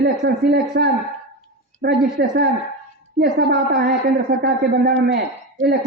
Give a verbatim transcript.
Selection selection registration ये सब आता है केंद्र सरकार के बंधन में।